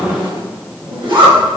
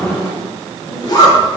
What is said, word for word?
(no speech)